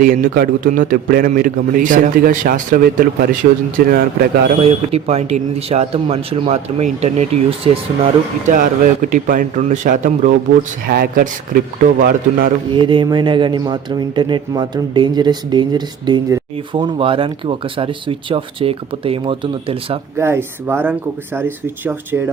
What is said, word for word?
ఎందుకు అడుగుతుందో ఎప్పుడైనా మీరు గమనించారుగా శాస్త్రవేత్తలు పరిశోధించిన దాని ప్రకారం అరవై ఒకటి పాయింట్ ఎనిమిది శాతం మనుషులు మాత్రమే ఇంటర్నెట్ యూజ్ చేస్తున్నారు. అయితే అరవై ఒకటి పాయింట్ రెండు శాతం రోబోట్స్, హ్యాకర్స్, క్రిప్టో వాడుతున్నారు. ఏదేమైనా కానీ మాత్రం ఇంటర్నెట్ మాత్రం డేంజరస్ డేంజరస్ డేంజరస్. ఈ ఫోన్ వారానికి ఒకసారి స్విచ్ ఆఫ్ చేయకపోతే ఏమవుతుందో తెలుసా గైస్? వారానికి ఒకసారి స్విచ్ ఆఫ్ చేయడం